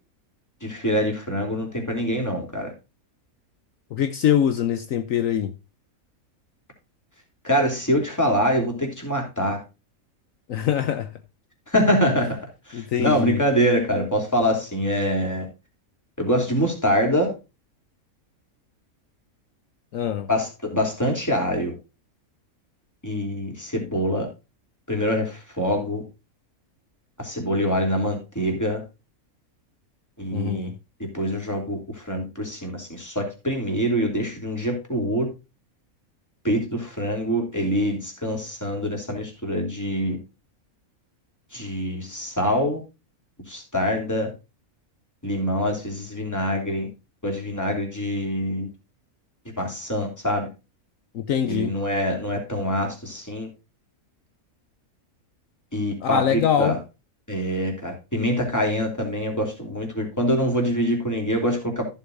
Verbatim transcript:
De filé de frango não tem pra ninguém não, cara. O que que você usa nesse tempero aí? Cara, se eu te falar, eu vou ter que te matar. Não, Entendi. brincadeira, cara. Eu posso falar assim, é... eu gosto de mostarda, Ah, bast- bastante alho e cebola. Primeiro eu refogo a cebola e o alho na manteiga uhum. e depois eu jogo o frango por cima, assim. Só que primeiro eu deixo de um dia pro outro o peito do frango ele descansando nessa mistura de, de sal, mostarda, limão, às vezes vinagre. Gosto de vinagre de, de maçã, sabe? Ele Entendi. não é, não é tão ácido assim. E Ah, legal. páprica, é, cara. Pimenta caiena também eu gosto muito, porque quando eu não vou dividir com ninguém, eu gosto de colocar